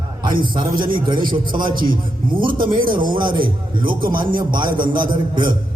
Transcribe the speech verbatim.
आणि सार्वजनिक गणेशोत्सवाची मुहूर्तमेढ रोवणारे लोकमान्य बाळ गंगाधर टिळक